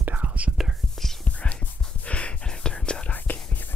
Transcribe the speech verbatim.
thousand hertz, right? And it turns out I can't even